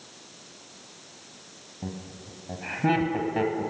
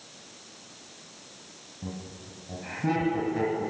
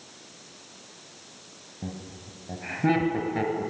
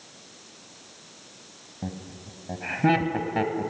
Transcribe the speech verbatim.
(no speech)